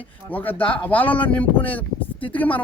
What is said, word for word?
ఒక దా వాళ్ళలో నింపుకునే స్థితికి మనం